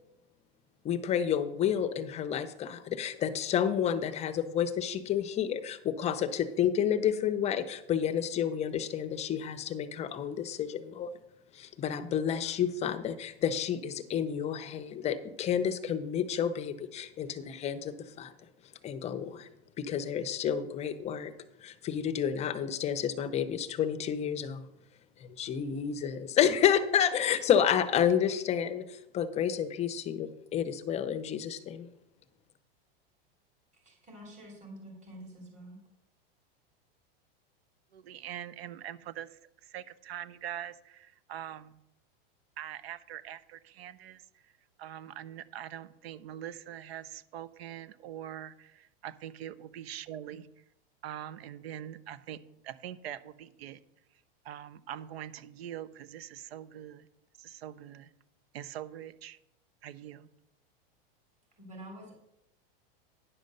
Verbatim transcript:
We pray your will in her life, God, that someone that has a voice that she can hear will cause her to think in a different way, but yet and still we understand that she has to make her own decision, Lord. But I bless you, Father, that she is in your hand, that Candace commit your baby into the hands of the Father and go on, because there is still great work for you to do. And I understand, since my baby is twenty-two years old, and Jesus. So I understand, but grace and peace to you. It is well in Jesus' name. Can I share something with Candace as well? Absolutely, and, and, and for the sake of time, you guys, um, I, after after Candace, um, I, I don't think Melissa has spoken, or I think it will be Shelley, um, and then I think I think that will be it. Um, I'm going to yield because this is so good. This is so good and so rich. I yield. But I was